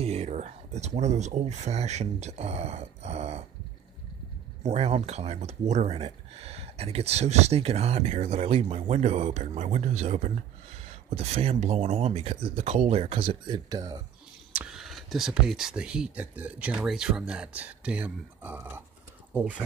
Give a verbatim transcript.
radiator. It's one of those old-fashioned uh, uh, round kind with water in it. And it gets so stinking hot in here that I leave my window open. My window's open with the fan blowing on me, the cold air, because it, it uh, dissipates the heat that the, generates from that damn uh, old-fashioned